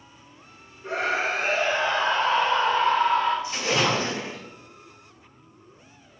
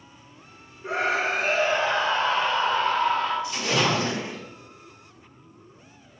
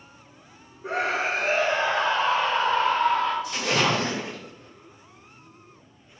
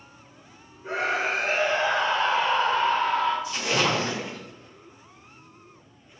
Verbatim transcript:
(no speech)